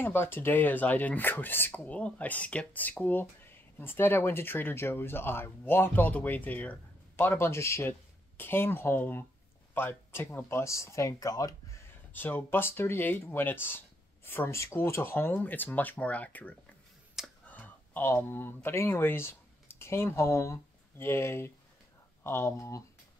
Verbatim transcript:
The thing about today is I didn't go to school. I skipped school. Instead, I went to Trader Joe's. I walked all the way there, bought a bunch of shit, came home by taking a bus, thank God. So bus thirty-eight, when it's from school to home, it's much more accurate. Um, but anyways, came home, yay. Um,